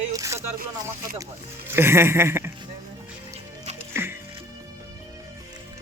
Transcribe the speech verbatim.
এই অত্যাচারগুলো আমার সাথে হয়।